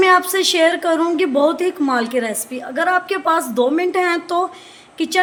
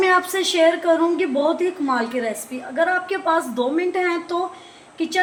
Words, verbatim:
मैं आपसे शेयर करूंगी बहुत ही कमाल की रेसिपी। अगर आपके पास दो मिनट हैं तो किचन